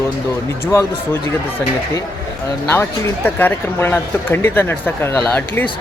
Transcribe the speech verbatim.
ಒಂದು ನಿಜವಾಗ್ಲೂ ಸೋಜಿಗದ ಸಂಗತಿ. ನಾವು ಆ್ಯಕ್ಚುಲಿ ಇಂಥ ಕಾರ್ಯಕ್ರಮಗಳನ್ನ ಅಂತೂ ಖಂಡಿತ ನಡೆಸೋಕ್ಕಾಗಲ್ಲ. ಅಟ್ಲೀಸ್ಟ್